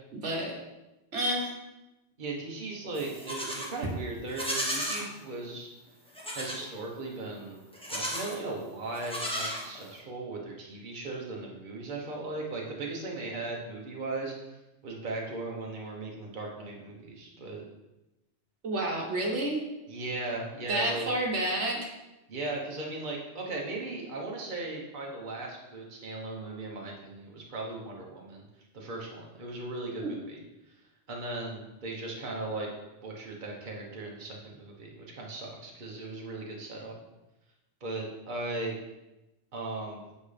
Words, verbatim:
but eh. Yeah, D C's like they're they're kind of weird. Their D C was has historically been definitely a lot more successful with their T V shows than their movies. I felt like like the biggest thing they had movie wise was Backdoor when they were making the Dark Knight movies. But Wow, really? yeah, yeah, That like far back? yeah, because I mean, like okay, maybe I want to say probably the last good standalone movie in my opinion was probably Wonder Woman, the first one. It was a really good movie. And then they just kind of like butchered that character in the second movie, which kind of sucks because it was a really good setup. But I um